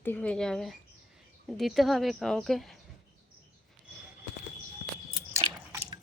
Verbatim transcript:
হয়ে যাবে, দিতে হবে কাউকে।